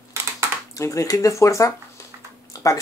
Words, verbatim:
infringir de fuerza para que